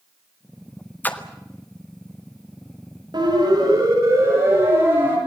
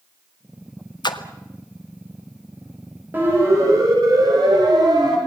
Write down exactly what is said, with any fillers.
(no speech)